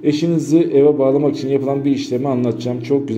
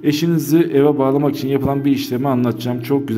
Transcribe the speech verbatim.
Eşinizi eve bağlamak için yapılan bir işlemi anlatacağım. Çok güzel.